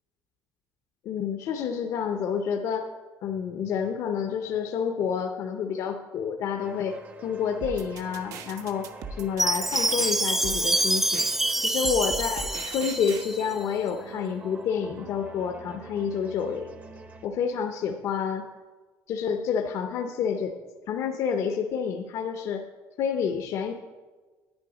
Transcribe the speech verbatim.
嗯，确实是这样子。我觉得，嗯，人可能就是生活可能会比较苦，大家都会通过电影呀，然后什么来放松一下自己的心情。其实我在春节期间我也有看一部电影，叫做《唐探一九九零》，我非常喜欢，就是这个唐探系列这唐探系列的一些电影，它就是推理悬